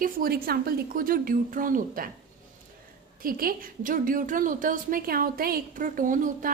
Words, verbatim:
कि for example देखो जो ड्यूट्रॉन होता है, ठीक है, जो ड्यूट्रॉन होता है उसमें क्या होता है, एक प्रोटॉन होता